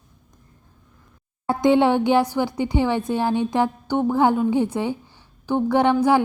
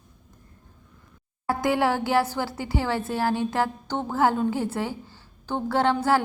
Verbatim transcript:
तेल गॅसवरती ठेवायचे आणि त्यात तूप घालून घ्यायचे. तूप गरम झालं